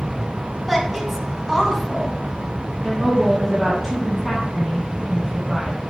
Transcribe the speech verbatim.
But it's awful. The mobile is about two and a half penny fifty-five.